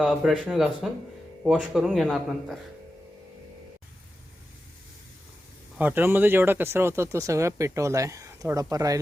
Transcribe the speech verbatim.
ब्रशने घासून वॉश करून घेणार नंतर. हॉटेलमध्ये जेवढा कचरा होता तो सगळा पेटवला आहे, थोडाफार राहिला